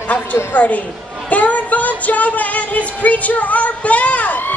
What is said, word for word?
After party. Baron von Java and his creature are back!